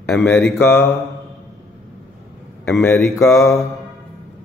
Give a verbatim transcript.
America, America.